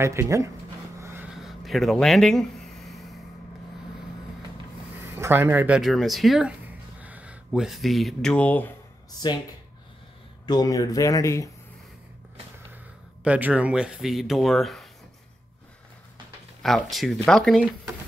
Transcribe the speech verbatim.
my opinion. Here to the landing. Primary bedroom is here with the dual sink, dual mirrored vanity. Bedroom with the door out to the balcony.